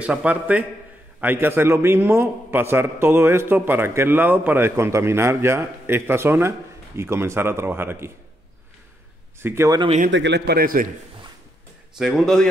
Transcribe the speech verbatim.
esa parte hay que hacer lo mismo, pasar todo esto para aquel lado para descontaminar ya esta zona y comenzar a trabajar aquí. Así que bueno, mi gente, ¿qué les parece? Segundo día